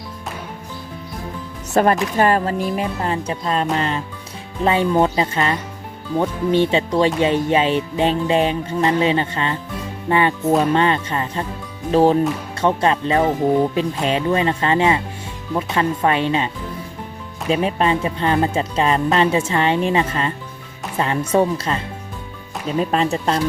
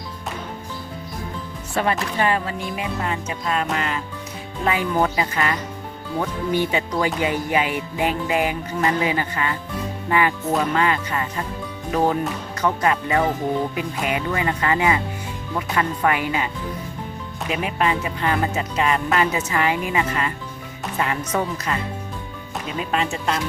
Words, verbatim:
สวัสดีค่ะวันนี้แม่ปานจะพามาไล่มดนะคะมดมีแต่ตัวใหญ่ๆแดงๆทั้งนั้นเลยนะคะน่ากลัวมากค่ะถ้าโดนเขากัดแล้วโอ้โหเป็นแผลด้วยนะคะเนี่ยมดคันไฟเนี่ยเดี๋ยวแม่ปานจะพามาจัดการปานจะใช้นี่นะคะสารส้มค่ะเดี๋ยวแม่ปานจะตำ